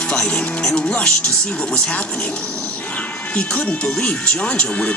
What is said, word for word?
fighting and rushed to see what was happening. He couldn't believe Janja would